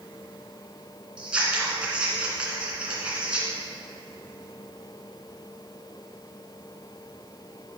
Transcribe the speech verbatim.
(no speech)